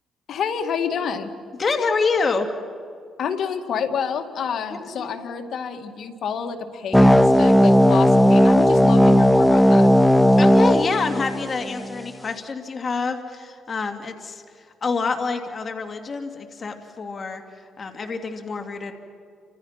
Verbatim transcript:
Hey, how you doing? Good, how are you? I'm doing quite well. Uh, so I heard that you follow like a pagan aesthetic, like philosophy, and I would just love to hear more about that. Okay, yeah, I'm happy to answer any questions you have. Um, it's a lot like other religions, except for um, everything's more rooted